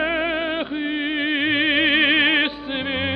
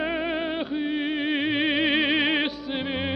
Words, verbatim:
(no speech)